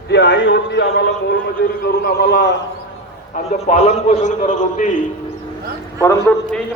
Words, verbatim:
ती आई होती, आम्हाला मोलमजुरी करून आम्हाला आमचं पालन पोषण करत होती, परंतु ती